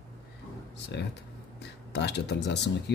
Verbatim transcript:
certo? Taxa de atualização aqui,